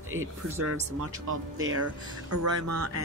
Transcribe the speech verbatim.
It preserves much of their aroma and